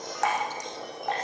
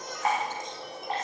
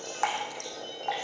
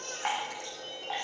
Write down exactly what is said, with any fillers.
(no speech)